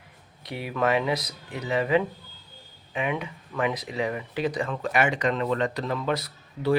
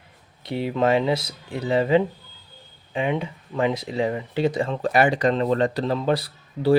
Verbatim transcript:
कि minus eleven and minus eleven, ठीक है। तो हमको ऐड करने बोला है, तो नंबर्स दो